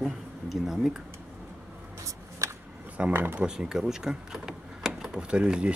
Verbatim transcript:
Динамик. Самая простенькая ручка. Повторюсь, здесь